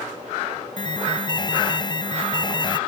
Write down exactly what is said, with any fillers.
(no speech)